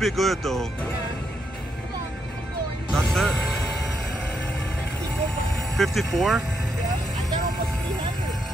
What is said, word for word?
Pretty good though. That's it? fifty-four?